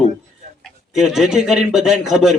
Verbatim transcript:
કે જેથી કરીને બધાને ખબર